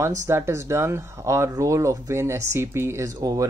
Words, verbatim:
Once that is done, our role of W I N S C P is over.